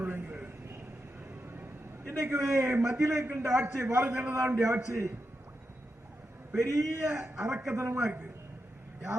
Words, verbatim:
இன்னைக்கு மத்தியில் இருக்கின்ற ஆட்சி பாரதிய ஜனதாவுடைய ஆட்சி பெரிய அரக்கத்தனமா இருக்கு.